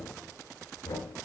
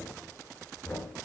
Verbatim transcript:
(no speech)